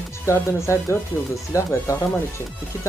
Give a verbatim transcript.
Çıkardığınız her dört yıldız silah ve kahraman için iki